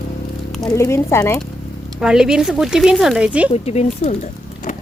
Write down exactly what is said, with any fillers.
വള്ളി ബീൻസ് ആണേ. വള്ളി ബീൻസ്, കുറ്റി ബീൻസ് ഉണ്ടോ ചേച്ചി? കുറ്റി ബീൻസും ഉണ്ട്.